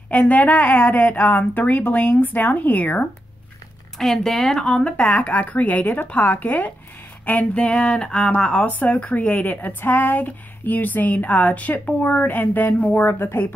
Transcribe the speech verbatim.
And then I added um, three blings down here. And then on the back, I created a pocket. And then um, I also created a tag using uh, chipboard and then more of the paper